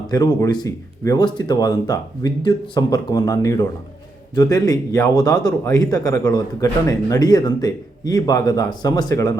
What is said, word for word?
ತೆರವುಗೊಳಿಸಿ ವ್ಯವಸ್ಥಿತವಾದಂಥ ವಿದ್ಯುತ್ ಸಂಪರ್ಕವನ್ನು ನೀಡೋಣ. ಜೊತೆಯಲ್ಲಿ ಯಾವುದಾದರೂ ಅಹಿತಕರಗಳ ಘಟನೆ ನಡೆಯದಂತೆ ಈ ಭಾಗದ ಸಮಸ್ಯೆಗಳನ್ನು